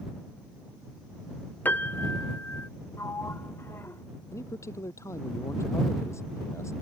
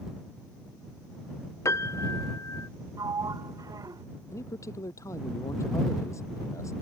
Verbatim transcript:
Any particular time when you want your holidays? He asked.